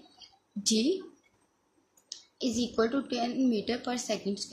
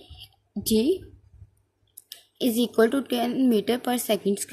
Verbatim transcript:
G is equal to ten meter per second square.